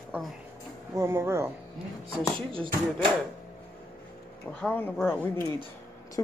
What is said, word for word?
Oh, well, Morel, since she just did that, well, how in the world we need